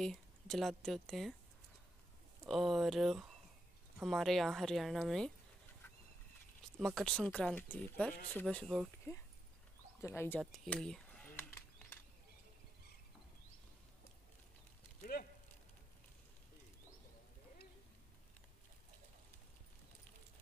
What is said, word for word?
जलाते होते हैं। और हमारे यहाँ हरियाणा में मकर संक्रांति पर सुबह सुबह उठ के जलाई जाती है ये।